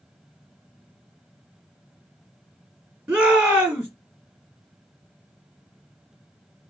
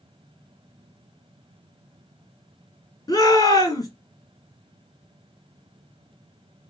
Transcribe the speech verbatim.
Lose!